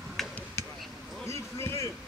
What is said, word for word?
Rue de Fleuret.